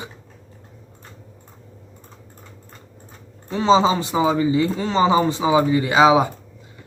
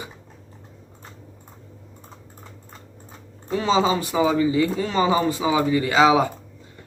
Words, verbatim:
on manat hamısını ala bildik. on manat hamısını ala bilirik. Əla.